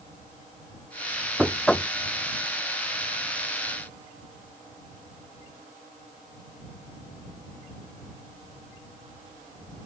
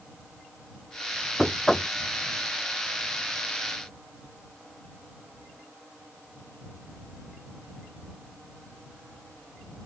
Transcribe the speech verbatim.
(no speech)